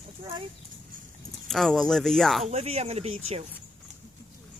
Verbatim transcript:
What's right? Oh, Olivia. Olivia, I'm going to beat you.